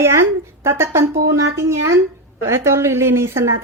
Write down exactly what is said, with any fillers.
Ayan, tatakpan po natin yan. Ito, lilinisan natin.